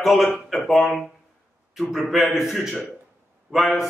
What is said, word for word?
call it upon to prepare the future, while